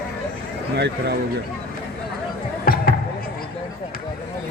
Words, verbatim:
Mic खराब हो गया।